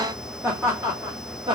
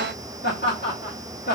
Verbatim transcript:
(no speech)